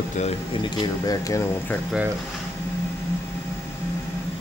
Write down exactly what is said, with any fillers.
Put the indicator back in and we'll check that.